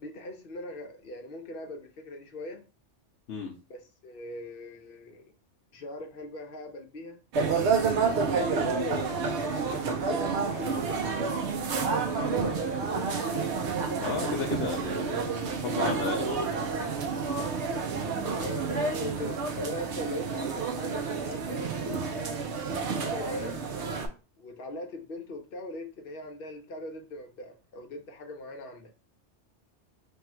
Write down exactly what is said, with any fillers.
بقيت احس ان انا غ- يعني ممكن اقبل بالفكره دي شويه، امم بس آه، مش عارف هل بقى هقبل بيها. طب والله ده النهارده كده كده طبعا. واتعلقت ببنت وبتاع، ولقيت ان هي عندها البتاع ده ضد مبدأ او ضد حاجه معينه عندها.